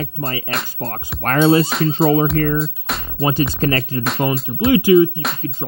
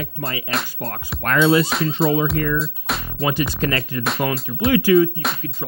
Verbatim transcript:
My Xbox wireless controller here. Once it's connected to the phone through Bluetooth, you can control